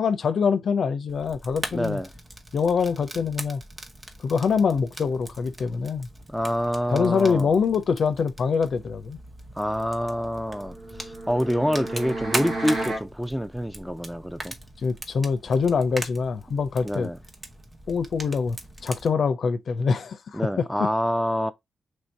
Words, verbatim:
영화관 자주 가는 편은 아니지만 가급적이면 영화관에 갈 때는 그냥 그거 하나만 목적으로 가기 때문에 아... 다른 사람이 먹는 것도 저한테는 방해가 되더라고요. 아, 아 근데 영화를 되게 좀 몰입도 있게 좀 보시는 편이신가 보네요. 그래도 저, 저는 자주는 안 가지만 한번 갈 때 뽕을 뽑으려고 작정을 하고 가기 때문에 네. 아